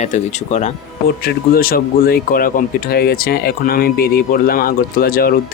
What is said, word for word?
এত কিছু করা। পোর্ট্রেটগুলো সবগুলোই করা কমপ্লিট হয়ে গেছে। এখন আমি বেরিয়ে পড়লাম আগরতলা যাওয়ার উদ্দেশ্যে।